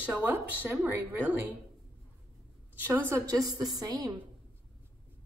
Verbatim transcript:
show up shimmery, really. Shows up just the same.